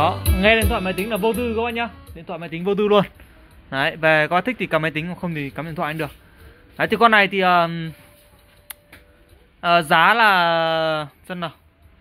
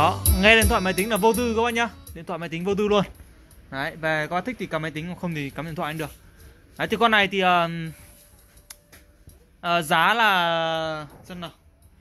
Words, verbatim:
Đó, nghe điện thoại máy tính là vô tư các bạn nhá. Điện thoại máy tính vô tư luôn. Đấy, về có thích thì cắm máy tính, không thì cắm điện thoại anh được. Đấy, thì con này thì uh, uh, giá là xem nào.